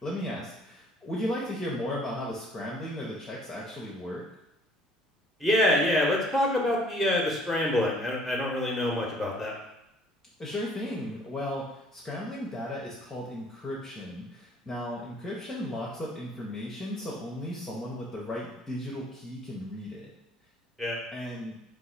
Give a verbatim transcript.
Let me ask, would you like to hear more about how the scrambling or the checks actually work? Yeah, yeah. Let's talk about the uh, the scrambling. I don't, I don't really know much about that. Sure thing. Well, scrambling data is called encryption. Now, encryption locks up information so only someone with the right digital key can read it. Yeah. And